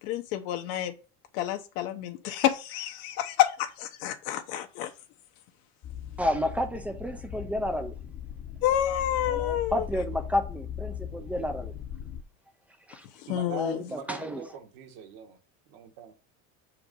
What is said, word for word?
principal naye kalas kala minta. Ah, McCartney is a principal general. Patriot McCartney, principal general. Hmm. Long time.